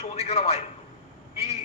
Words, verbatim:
ചോദിക്കണമായിരുന്നു. ഈ